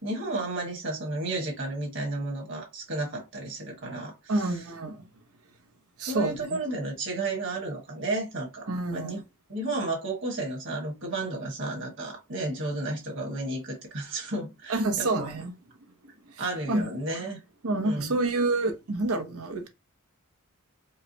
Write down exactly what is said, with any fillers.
日本はあんまりさ、そのミュージカルみたいなものが少なかったりするから、うんうん、そういうところでの違いがあるのかね。なんか、うんまあ、日本はまあ高校生のさ、ロックバンドがさ、なんかね、上手な人が上に行くって感じも。あ、そうね。あるよね。まあ、なんかそういう、うん、なんだろうな、